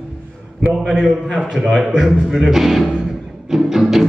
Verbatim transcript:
Not many of them have tonight, but